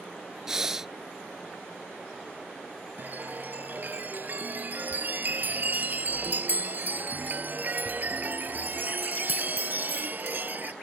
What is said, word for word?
(no speech)